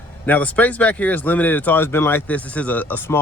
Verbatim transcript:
Now the space back here is limited. It's always been like this. This is a, a small